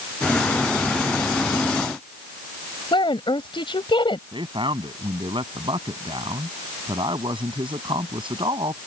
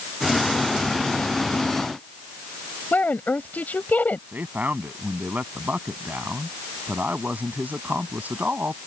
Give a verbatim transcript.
Where on earth did you get it? They found it when they let the bucket down, but I wasn't his accomplice at all.